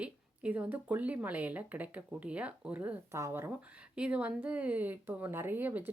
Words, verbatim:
இது வந்து கொல்லிமலையில் கிடைக்கக்கூடிய ஒரு தாவரம். இது வந்து இப்போ நிறைய வெஜி